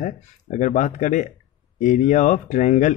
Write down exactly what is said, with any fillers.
है। अगर बात करें एरिया ऑफ ट्रायंगल